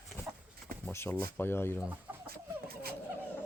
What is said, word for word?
Maşallah bayağı iri.